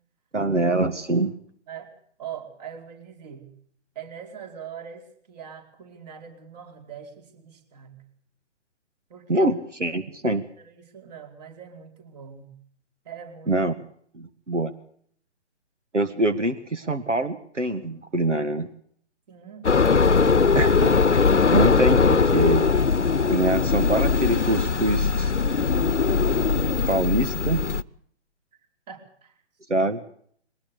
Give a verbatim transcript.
Canela, sim. Né? Ó, aí eu vou lhe dizer, é nessas horas que a culinária do Nordeste se destaca. Porque Não, aqui sim, sim. não é isso não, mas é muito bom. É muito. Não, boa. Eu, eu brinco que São Paulo não tem culinária, né? Sim. Não tem, porque culinária de São Paulo é aquele cuscuz paulista, sabe?